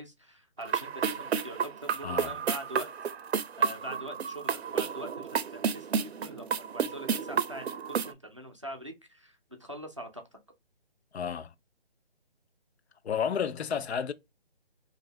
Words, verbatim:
علشان انت يعتبر آه. بعد وقت آه بعد وقت شغلك وبعد وقت تستنفذ فيه كل طاقتك. وعايز اقول لك تسع ساعات في الكول سنتر منهم ساعه بريك بتخلص على طاقتك. اه وعمر التسع ساعات